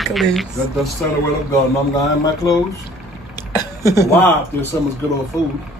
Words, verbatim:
Clothes. That does sound well up, God. I'm gonna iron my clothes. Why? There's so much good old food.